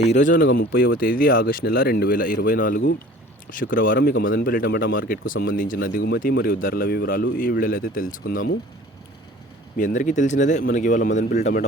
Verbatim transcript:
ఈరోజు అనగా ముప్పైవ తేదీ ఆగస్టు నెల రెండు వేల ఇరవై నాలుగు శుక్రవారం. ఇక మదనపల్లి టమాటా మార్కెట్కు సంబంధించిన దిగుమతి మరియు ధరల వివరాలు ఈ వీడియోలో అయితే తెలుసుకుందాము. మీ అందరికీ తెలిసినదే, మనకి ఇవాళ మదనపల్లి టమాటా